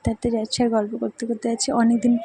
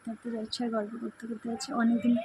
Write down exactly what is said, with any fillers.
তাড়াতাড়ি যাচ্ছি আর গল্প করতে করতে যাচ্ছি। অনেক দিন